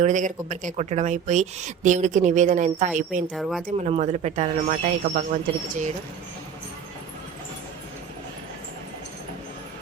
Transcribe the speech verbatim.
దేవుడి దగ్గర కొబ్బరికాయ కొట్టడం అయిపోయి దేవుడికి నివేదన ఎంత అయిపోయిన తర్వాతే మనం మొదలు పెట్టాలన్నమాట ఇక భగవంతుడికి చేయడం.